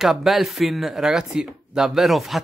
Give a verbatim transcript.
che bel film, ragazzi, davvero fatto